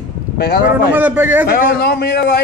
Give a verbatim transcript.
Pegado. Pero no me despegue eso. Pero no, míralo ahí.